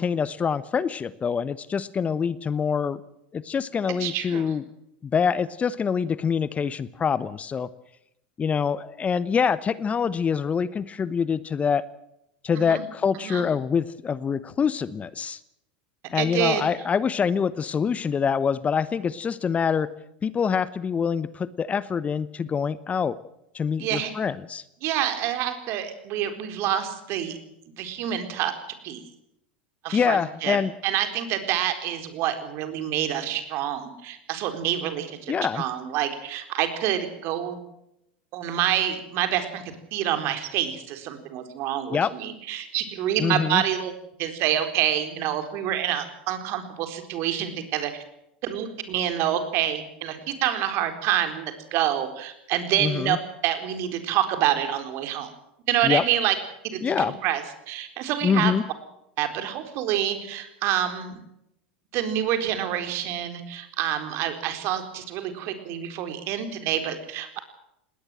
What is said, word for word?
maintain a strong friendship though, and it's just going to lead to more. It's just going to It's lead true. to bad. It's just going to lead to communication problems. So, you know, and yeah, technology has really contributed to that to that Mhm. culture of with of reclusiveness. And It you know, I, did. I wish I knew what the solution to that was, but I think it's just a matter people have to be willing to put the effort into going out to meet their Yeah. friends. Yeah, I have to we we've lost the the human touch piece of Yeah, friendship, and and I think that that is what really made us strong. That's what made relationships yeah, strong. Like, I could go on my my best friend could see it on my face if something was wrong with me. yep, She could read my mhm, body language and say, "Okay," you know, if we were in an uncomfortable situation together, could look at me and know, "Okay, you know, she's having a hard time, let's go," and then know mhm, that we need to talk about it on the way home. You know what I mean? yep, Like, we need to yeah, decompress. And so we have mhm, lost that, but hopefully, um, the newer generation, um, I I saw just really quickly before we end today, but